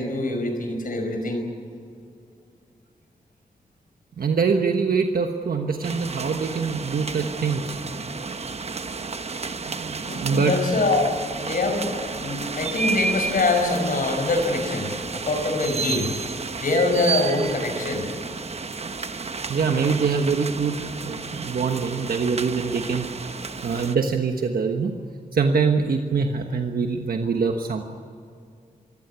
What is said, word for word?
do everything, each and everything. And that is really very tough to understand that how they can do such things. But That's uh, they have. I think they must have some uh, other connection apart from the game. They have their own connection. yeah, maybe they have very good bonding. That is the reason they can uh, understand each other. You know, sometimes it may happen we, when we love some